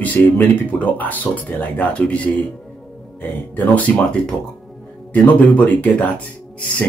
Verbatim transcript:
We say many people don't assert them like that. We say eh, they don't see what they talk. They not everybody get that sense.